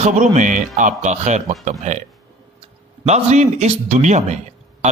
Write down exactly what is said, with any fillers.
खबरों में आपका खैर मकदम है। नाजरीन, इस दुनिया में